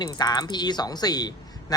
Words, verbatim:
หนึ่งสาม พี อี สองสี่